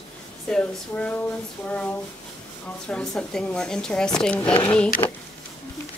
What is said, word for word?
So swirl and swirl. I'll throw something more interesting than me.